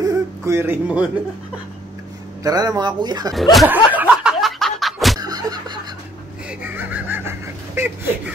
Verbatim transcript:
Kuya Raymond. Tara na mga kuya.